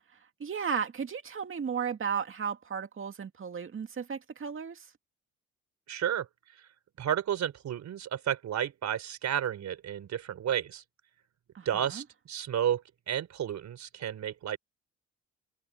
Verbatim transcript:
Yeah, could you tell me more about how particles and pollutants affect the colors? Sure, particles and pollutants affect light by scattering it in different ways. Uh huh. Dust, smoke, and pollutants can make light